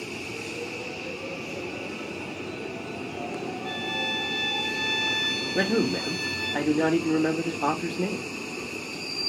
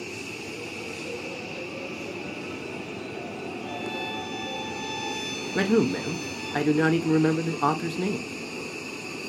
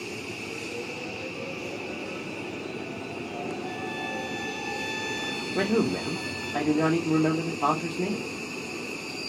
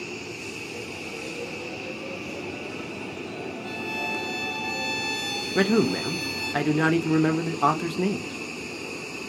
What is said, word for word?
Read whom, ma'am? I do not even remember the author's name.